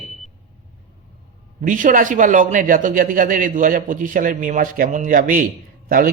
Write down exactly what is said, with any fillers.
বৃষ রাশি বা লগ্নের জাতক জাতিকাদের এই দু হাজার পঁচিশ সালের মে মাস কেমন যাবে তাহলে